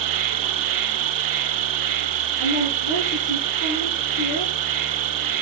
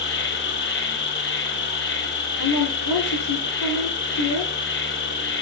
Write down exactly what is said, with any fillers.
And then what if you come here?